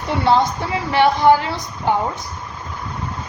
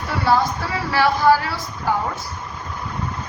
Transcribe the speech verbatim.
तो नाश्ते में मैं खा रही हूँ स्प्राउट्स।